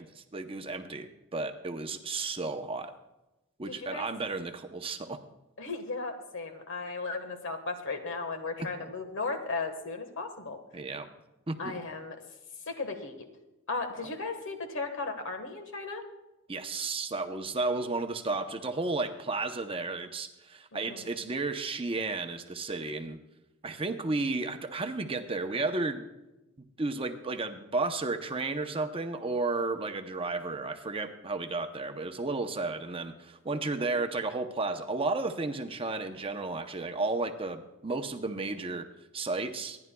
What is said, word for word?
like it was empty, but it was so hot. Which and I'm better in the cold, so. Yeah, same. I live in the Southwest right now, and we're trying to move north as soon as possible. Yeah. I am sick of the heat. Uh, did you guys see the Terracotta Army in China? Yes, that was that was one of the stops. It's a whole like plaza there. It's mm-hmm. it's it's near Xi'an is the city, and I think we how did we get there? We either it was like like a bus or a train or something, or like a driver. I forget how we got there, but it's a little sad. And then once you're there, it's like a whole plaza. A lot of the things in China in general, actually, like all like the most of the major sites